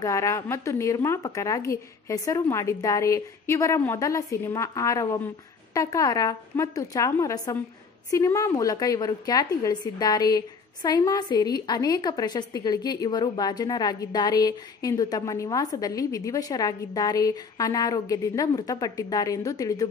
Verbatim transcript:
ಗಾರ ಮತ್ತು ನಿರ್ಮಾಪಕರಾಗಿ ಹೆಸರು ಮಾಡಿದ್ದಾರೆ. ಇವರ ಮೊದಲ ಸಿನಿಮಾ ಆರವಂ, ಟಕಾರ ಮತ್ತು ಚಾಮರಸಂ ಸಿನಿಮಾ ಮೂಲಕ ಇವರು ಖ್ಯಾತಿ ಗಳಿಸಿದ್ದಾರೆ. ಸೈಮಾ ಸೇರಿ ಅನೇಕ ಪ್ರಶಸ್ತಿಗಳಿಗೆ ಇವರು ಭಾಜನರಾಗಿದ್ದಾರೆ. ಇಂದು ತಮ್ಮ ನಿವಾಸದಲ್ಲಿ ವಿಧಿವಶರಾಗಿದ್ದಾರೆ. ಅನಾರೋಗ್ಯದಿಂದ ಮೃತಪಟ್ಟಿದ್ದಾರೆ ಎಂದು ತಿಳಿದು